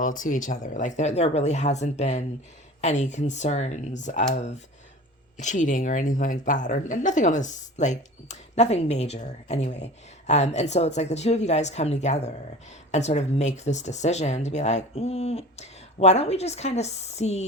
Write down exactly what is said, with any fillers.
to each other. Like there, there really hasn't been any concerns of cheating or anything like that, or nothing on this, like nothing major anyway. Um, and so it's like the two of you guys come together and sort of make this decision to be like, mm, why don't we just kind of see